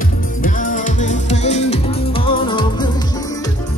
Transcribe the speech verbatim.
(no speech)